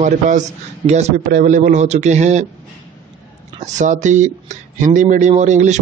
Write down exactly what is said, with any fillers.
हमारे पास gas paper available हो चुके हैं। साथ ही हिंदी मीडियम और इंग्लिश